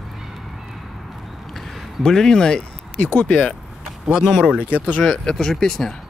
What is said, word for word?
Балерина и копия в одном ролике. Это же, это же песня.